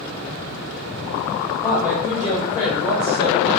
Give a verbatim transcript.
Right, good young friend, one seven.